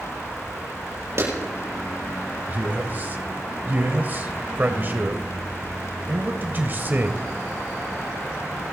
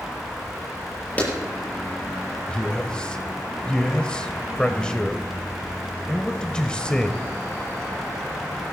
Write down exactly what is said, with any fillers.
Yes, yes, cried the sheriff. And what did you say?